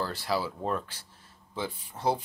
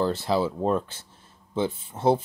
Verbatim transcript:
how it works, but hopefully